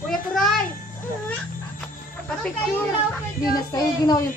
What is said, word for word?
Kuya Turay! Papicture! Hindi na sa'yo ginawa yung